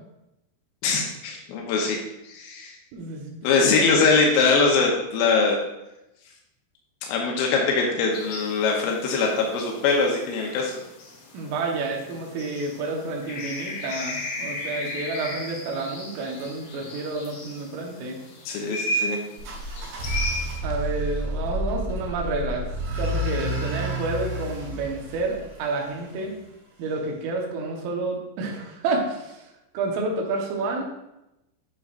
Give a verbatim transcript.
No, pues sí. Pues sí, o sea, literal, o sea, la... hay mucha gente que, que la frente se la tapa su pelo, así que ni el caso. Vaya, es como si fuera frente infinita, o sea, que llega la frente hasta la nuca, entonces prefiero no ponerme frente. Sí, sí, sí. A ver, vamos, vamos a unas más reglas. ¿Qué prefieres? ¿Tener el poder de convencer a la gente de lo que quieras con un solo... con solo tocar su mano?